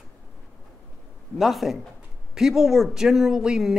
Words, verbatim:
Nothing. People were generally